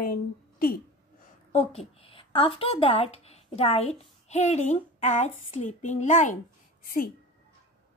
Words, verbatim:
twenty. Okay. After that, write heading as sleeping line. See,